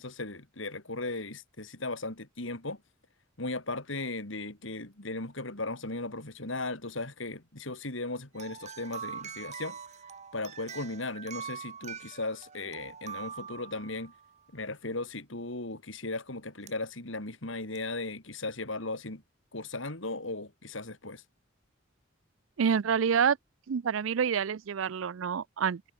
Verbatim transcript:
se le recurre y necesita bastante tiempo. Muy aparte de que tenemos que prepararnos también en lo profesional, tú sabes que sí o sí debemos exponer estos temas de investigación para poder culminar. Yo no sé si tú quizás eh, en un futuro también, me refiero si tú quisieras como que aplicar así la misma idea de quizás llevarlo así cursando o quizás después. En realidad, para mí lo ideal es llevarlo no antes.